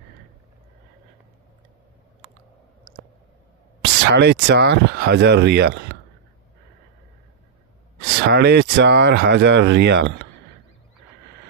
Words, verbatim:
সাড়ে চার হাজার রিয়াল, সাড়ে চার হাজার রিয়াল।